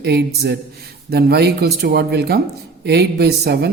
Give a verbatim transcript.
eight z. Then y equals to what will come? eight by seven